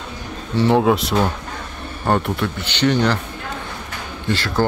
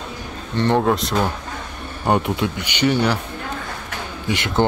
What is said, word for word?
Много всего. А тут и печенье, и шоколад.